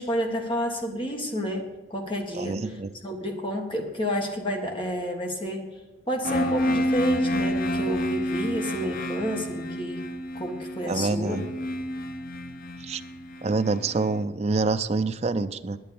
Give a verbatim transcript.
pode até falar sobre isso, né? Qualquer dia, Uhum. sobre como, que- porque eu acho que vai, dar- é, vai ser, pode ser um pouco diferente, né, do que eu vivi, assim, na infância, do que, como que foi a É sua. verdade. É verdade, são gerações diferentes, né?